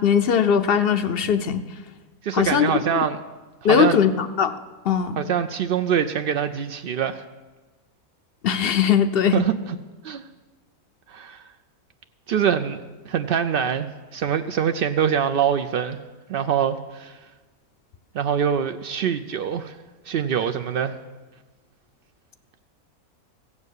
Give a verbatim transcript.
年轻的时候发生了什么事情，好像就是感觉好像没有怎么好像讲到。好嗯，像七宗罪全给他集齐了。对，就是很很贪婪，什么什么钱都想要捞一份，然后然后又酗酒、酗酒什么的。